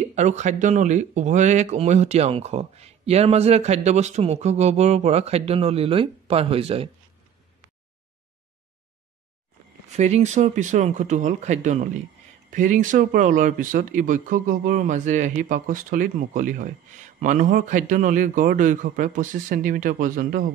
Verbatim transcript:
আৰু খাদ্যনলী উভয়ে এক উমৈহতীয়া অংশ। ইয়াৰ মাজেৰে খাদ্যবস্তু মুখগহ্বৰৰ পৰা খাদ্যনলীলৈ পাৰ হৈ যায়। ফেৰিংছৰ পিছৰ অংশটো হ'ল খাদ্যনলী। ফেৰিংছৰ পৰা ওলোৱাৰ পিছত ই বক্ষগহ্বৰৰ মাজেৰে আহি পাকস্থলীত মুকলি হয়। মানুহৰ খাদ্যনলীৰ গড় দৈৰ্ঘ্য প্ৰায় পঁচিছ চেণ্টিমিটাৰ পৰ্যন্ত হ'ব।